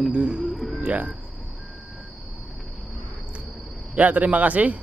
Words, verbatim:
dulu ya. Ya, terima kasih.